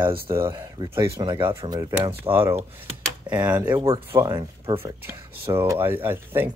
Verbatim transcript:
as the replacement I got from Advanced Auto, and it worked fine, perfect. So I, I think